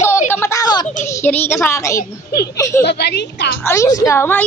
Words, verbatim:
Huwag ka matakot. Yari ka sa akin. Babalik ka. Ayos ka.